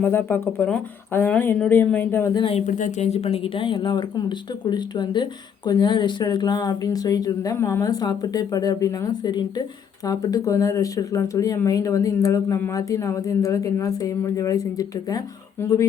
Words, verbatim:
நம்ம தான் பார்க்க போகிறோம். அதனால் என்னுடைய மைண்டை வந்து நான் இப்படி தான் சேஞ்ச் பண்ணிக்கிட்டேன். எல்லா ஒர்க்கும் முடிச்சுட்டு குளிச்சுட்டு வந்து கொஞ்ச நேரம் ரெஸ்ட் எடுக்கலாம் அப்படின்னு சொல்லிட்டு இருந்தேன். மாமா தான் சாப்பிட்டே படு அப்படின்னாங்க. சரின்ட்டு சாப்பிட்டு கொஞ்ச நேரம் ரெஸ்ட் எடுக்கலாம்னு சொல்லி என் மைண்டை வந்து இந்தளவுக்கு நான் மாற்றி நான் வந்து இந்தளவுக்கு என்னால் செய்ய முடிஞ்ச வேலையை செஞ்சுட்ருக்கேன். உங்கள் வீ